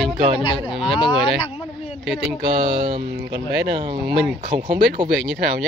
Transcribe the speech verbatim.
tình cờ như mọi, mọi người đây. Thì tình cờ con bé mình không không biết công việc như thế nào nhé.